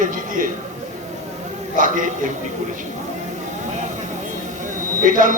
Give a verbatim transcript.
জিতিয়ে তাকে এমপি করেছে। এটার